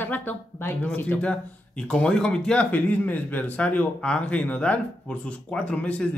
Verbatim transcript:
Hasta rato. Bye. Nos vemos, Chita. Y como dijo mi tía, feliz mesversario a Ángel y Nodal por sus cuatro meses de